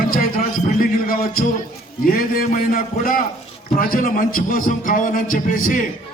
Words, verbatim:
పంచాయత్ రాజ్ బిల్డింగ్లు కావచ్చు, ఏదేమైనా కూడా ప్రజల మంచి కోసం కావాలని చెప్పేసి